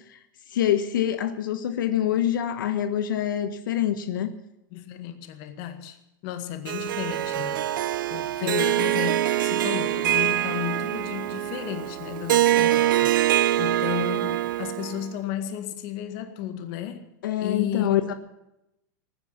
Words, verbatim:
Se, se as pessoas sofrerem hoje, já, a régua já é diferente, né? Diferente, é verdade. Nossa, é bem diferente, né? Porque mesmo é o que você falou, o mundo tá muito di- diferente, né, da nossa época. Então, as pessoas estão mais sensíveis a tudo, né? É, então, E